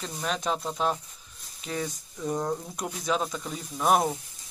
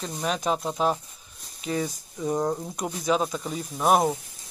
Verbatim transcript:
लेकिन मैं चाहता था कि उनको भी ज़्यादा तकलीफ़ ना हो।